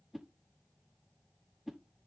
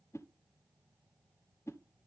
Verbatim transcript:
(no speech)